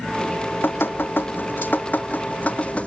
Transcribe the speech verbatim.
(no speech)